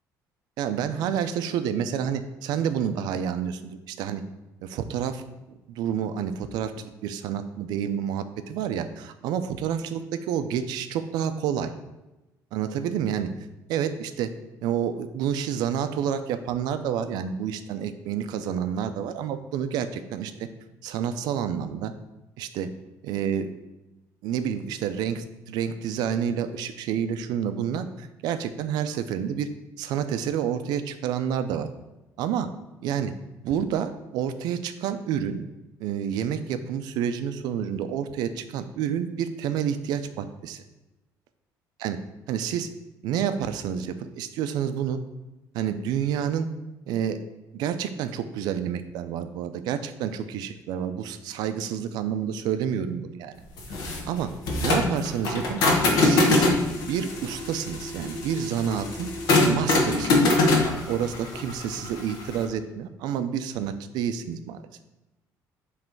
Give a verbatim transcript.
Yani ben hala işte şuradayım. Mesela hani sen de bunu daha iyi anlıyorsundur. İşte hani e, fotoğraf durumu, hani fotoğrafçılık bir sanat mı değil mi muhabbeti var ya. Ama fotoğrafçılıktaki o geçiş çok daha kolay. Anlatabildim mi? Yani evet işte e, o bu işi zanaat olarak yapanlar da var. Yani bu işten ekmeğini kazananlar da var. Ama bunu gerçekten işte sanatsal anlamda işte e, ne bileyim işte renk renk dizaynıyla, ışık şeyiyle, şunla bununla gerçekten her seferinde bir sanat eseri ortaya çıkaranlar da var. Ama yani burada ortaya çıkan ürün, e, yemek yapımı sürecinin sonucunda ortaya çıkan ürün bir temel ihtiyaç maddesi. Yani hani siz ne yaparsanız yapın, istiyorsanız bunu hani dünyanın e, gerçekten çok güzel yemekler var bu arada. Gerçekten çok iyi şefler var. Bu saygısızlık anlamında söylemiyorum bunu yani. Ama ne yaparsanız yapın siz bir ustasınız yani bir zanaatın masterisiniz. Orası da kimse size itiraz etmiyor ama bir sanatçı değilsiniz maalesef.